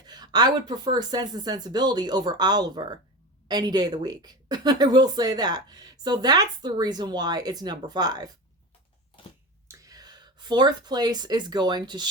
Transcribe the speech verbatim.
I would prefer Sense and Sensibility over Oliver any day of the week. I will say that. So that's the reason why it's number five. Fourth place is going to